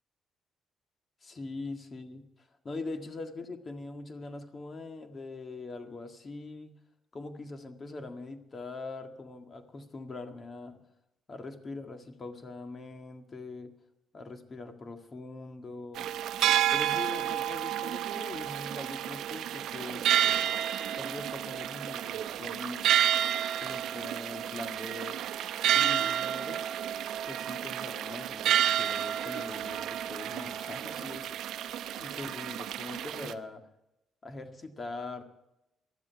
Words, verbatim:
Sí, sí. No, y de hecho, sabes que sí he tenido muchas ganas como de, de algo así, como quizás empezar a meditar, como acostumbrarme a, a respirar así pausadamente, a respirar profundo. Pero sí, es, es- es como te digo, en general yo creo que eso que cuando estás en el gimnasio con, como con plan de subir de nivel, pues sin pensar como eso, solo quiero tener los músculos marcados y segundo, como empezar a, a ejercitar.